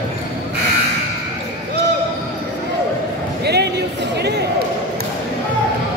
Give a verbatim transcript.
Get in, Houston, get in!